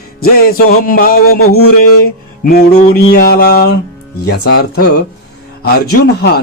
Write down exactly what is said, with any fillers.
जे सोहंभाव महुरे मोडोनी आला. याचा अर्थ अर्जुन हा